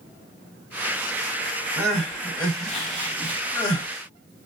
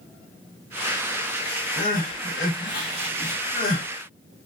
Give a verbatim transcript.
(no speech)